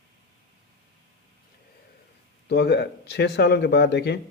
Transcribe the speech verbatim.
तो अगर छः सालों के बाद देखें